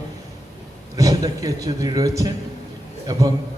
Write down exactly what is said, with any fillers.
নিষেধাজ্ঞা চৌধুরী রয়েছেন এবং